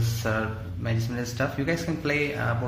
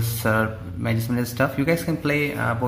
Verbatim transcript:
uh, Magic Mill stuff. You guys can play uh,